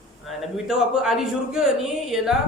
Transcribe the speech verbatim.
Ha, Nabi beritahu apa? Ahli syurga ni ialah